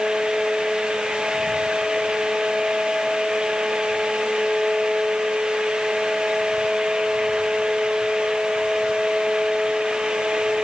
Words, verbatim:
(no speech)